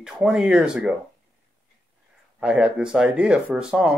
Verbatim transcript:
twenty years ago, I had this idea for a song